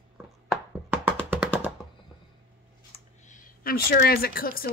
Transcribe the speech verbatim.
I'm sure as it cooks a